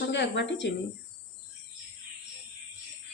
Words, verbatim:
সঙ্গে এক বাটি চিনি।